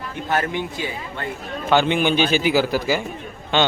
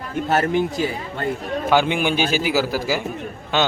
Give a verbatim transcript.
ही फार्मिंगची आहे भाई. फार्मिंग म्हणजे शेती करतात काय? हा.